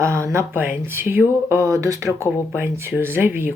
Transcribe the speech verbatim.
на пенсію, дострокову пенсію за віком.